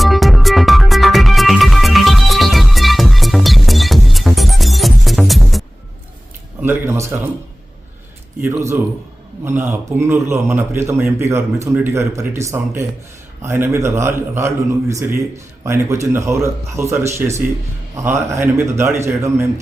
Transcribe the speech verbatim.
అందరికీ నమస్కారం. ఈరోజు మన పుంగనూరులో మన ప్రియతమ ఎంపీ గారు మిథున్ రెడ్డి గారు పర్యటిస్తూ ఉంటే ఆయన మీద రాళ్ళు రాళ్లను విసిరి ఆయనకు వచ్చిన హౌర హౌస్ అరెస్ట్ చేసి ఆయన మీద దాడి చేయడం మేము